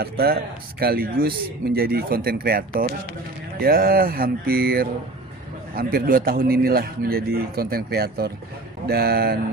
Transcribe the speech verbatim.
Jakarta sekaligus menjadi konten kreator. Ya hampir hampir dua tahun inilah menjadi konten kreator dan